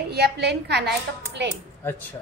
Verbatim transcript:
या प्लेन खाना है तो प्लेन। अच्छा